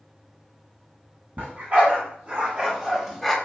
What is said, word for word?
(no speech)